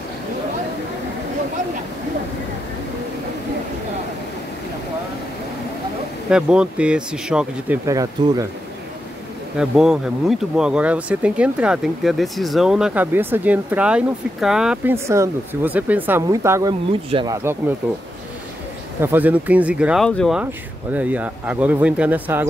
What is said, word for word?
É bom ter esse choque de temperatura. É bom, é muito bom. Agora você tem que entrar, tem que ter a decisão na cabeça de entrar e não ficar pensando. Se você pensar muito, a água é muito gelada. Olha como eu tô. Tá fazendo quinze graus, eu acho. Olha aí, agora eu vou entrar nessa água.